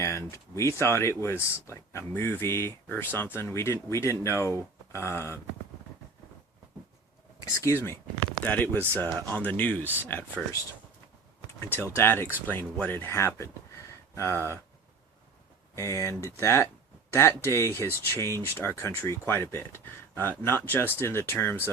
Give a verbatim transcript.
and we thought it was like a movie or something. We didn't we didn't know. Uh, excuse me, that it was uh, on the news at first, until Dad explained what had happened, uh, and that that day has changed our country quite a bit. Uh, not just in the terms